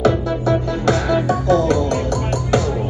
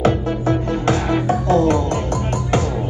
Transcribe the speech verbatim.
(no speech)